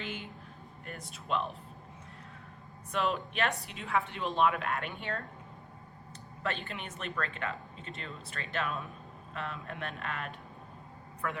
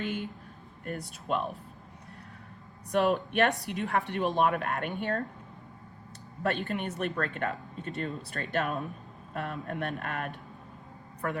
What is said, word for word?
three is twelve. So yes, you do have to do a lot of adding here, but you can easily break it up. You could do straight down um, and then add further